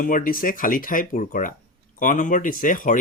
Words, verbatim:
Number দিছে খালী ঠাই পূৰ কৰা। ক নম্বৰ দিছে